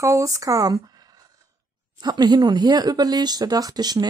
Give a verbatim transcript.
rauskam. Hab mir hin und her überlegt, da dachte ich, nee,